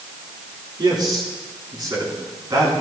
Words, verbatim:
"Yes," he said, "that